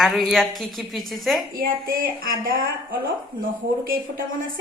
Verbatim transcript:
আৰু ইয়াত কি কি পিচিছে ইয়াতে আদা অলপ নহৰু কেইফুটামান আছে